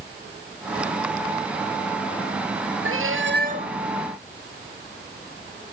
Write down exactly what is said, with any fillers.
(no speech)